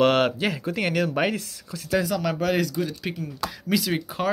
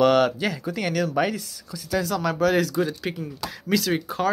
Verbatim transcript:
But yeah, good thing I didn't buy this, because it turns out my brother is good at picking mystery cards.